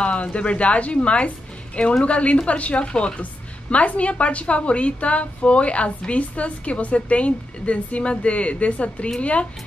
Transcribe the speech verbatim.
de verdade, mas é um lugar lindo para tirar fotos. Mas minha parte favorita foi as vistas que você tem de cima de, dessa trilha.